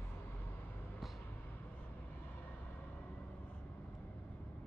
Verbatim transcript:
(no speech)